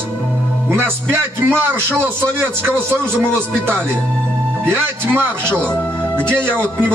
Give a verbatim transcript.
У нас пять маршалов Советского Союза мы воспитали. Пять маршалов. Где я вот не